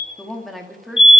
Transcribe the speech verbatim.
the woman I referred to